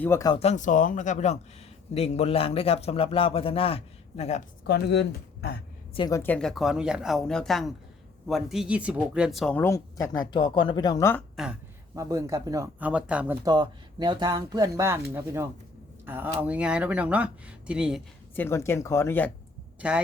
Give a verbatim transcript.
ถือว่าเข่าทั้งสองนะครับพี่น้องเด่งบนรางด้วยครับสำหรับลาวพัฒนานะครับก่อนอื่นอ่ะเซียนคอนแก่นก็ขออนุญาตเอาแนวทางวันที่ยี่สิบหกเดือนสองลงจากหน้าจอก่อนนะพี่น้องเนาะอ่ะมาเบิ่งครับพี่น้องเอามาตามกันต่อแนวทางเพื่อนบ้านนะพี่น้องอ่ะเอาง่ายๆนะพี่น้องเนาะที่นี่เซียนคอนแก่นขออนุญาต